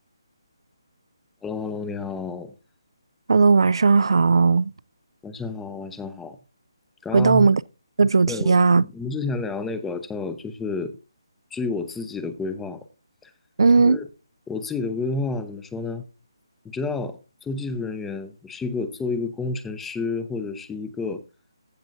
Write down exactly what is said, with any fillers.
h e l l o h e l l o 你好，Hello，晚上好。晚上好，晚上好。刚回到我刚们刚刚的主对我题啊，我们之前聊那个叫就是至于我自己的规划嘛，其嗯实我自己的规划怎么说呢？你知道，做技术人员，你是一个作为一个工程师或者是一个